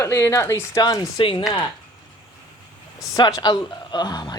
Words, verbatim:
Absolutely stunned seeing that. Such a... Oh my